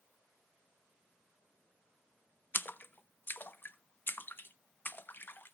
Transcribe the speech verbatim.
(no speech)